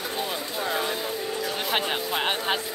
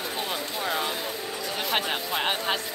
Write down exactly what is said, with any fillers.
过很快啊，只是看起来很快，但是它